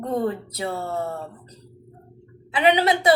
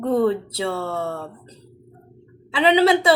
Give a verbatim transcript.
Good job. Ano naman to?